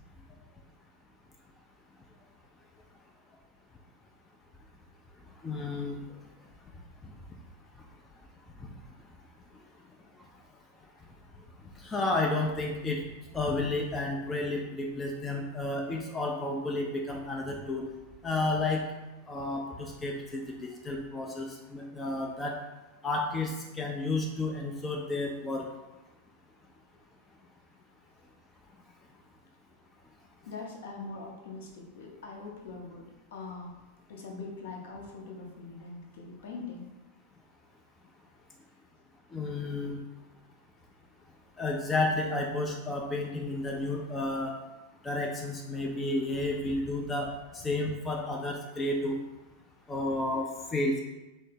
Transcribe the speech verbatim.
Mm, uh, I don't think it uh, will and really replace them. Uh, it's all probably become another tool, uh, like uh, Photoscapes is the digital process uh, that artists can use to ensure their work. That's a more optimistic view. I hope you are good. Uh, it's a bit like how photography didn't kill painting. Mm, exactly, I push uh, painting in the new uh, directions. Maybe A I will do the same for others creative uh, fields.